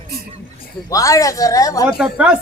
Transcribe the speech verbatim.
வாழ